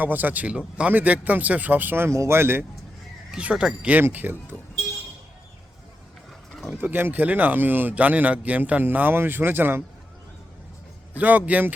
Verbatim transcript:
অবস্থা ছিল। তো আমি দেখতাম সে সবসময় মোবাইলে কিছু একটা গেম খেলতো। আমি তো গেম খেলি না, আমি জানি না গেমটার নাম, আমি শুনেছিলাম যাও গেম